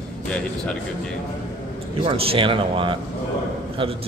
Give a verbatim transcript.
Yeah, he just had a good game. You weren't Shannon a lot. How did you